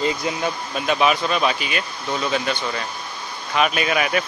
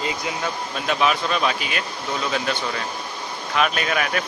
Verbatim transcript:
एक जन बंदा बाहर सो रहा है, बाकी के दो लोग अंदर सो रहे हैं। खाट लेकर आए थे